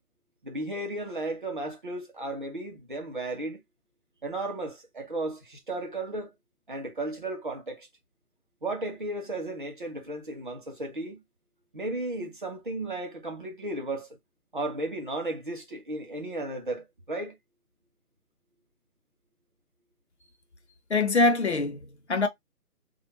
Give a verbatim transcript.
The behavior like uh, masculines or maybe them varied enormous across historical and cultural context. What appears as a nature difference in one society, maybe it's something like a completely reverse or maybe non-exist in any another, right? Exactly. And